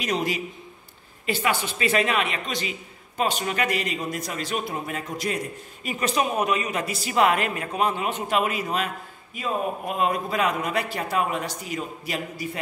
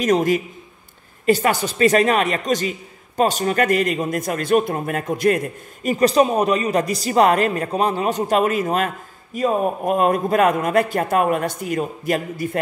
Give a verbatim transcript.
minuti e sta sospesa in aria, così possono cadere i condensatori sotto, non ve ne accorgete. In questo modo aiuta a dissipare, mi raccomando, non sul tavolino, eh. Io ho recuperato una vecchia tavola da stiro di, di ferro